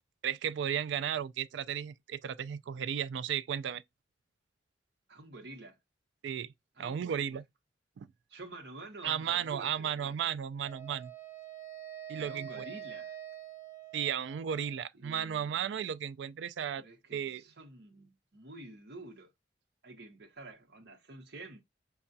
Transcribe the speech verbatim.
¿Crees que podrían ganar o qué estrategia, estrategia escogerías? No sé, cuéntame. A un gorila. Sí, a A un un gorila. Yo mano a mano, A mano, calculo a que le mano, a gano. mano, a mano, a mano. Y Pero lo a que un encuentres. gorila. Sí, a un gorila, mano a Y... mano y lo que encuentres a... Pero es que eh, son muy duros. Hay que empezar a... Onda, son cien.